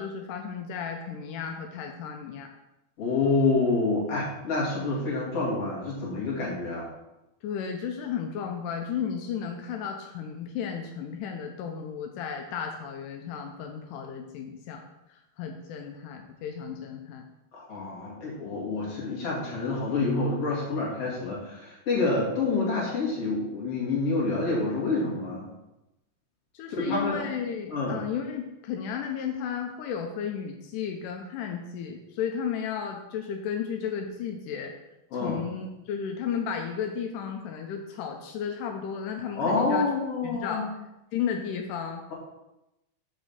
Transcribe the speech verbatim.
就是发生在肯尼亚和坦桑尼亚。哦，哎，那是不是非常壮观啊？是怎么一个感觉啊？对，就是很壮观，就是你是能看到成片成片的动物在大草原上奔跑的景象，很震撼，非常震撼。啊，哎，我我是一下子产生了好多疑问，我都不知道从哪儿开始了。那个动物大迁徙，我你你你有了解过是为什么吗？就是因就是他们，为，嗯，嗯，因为肯尼亚那边它会有分雨季跟旱季，所以他们要就是根据这个季节，嗯，从就是他们把一个地方可能就草吃的差不多了，那他们肯定就要去寻找哦，新的地方。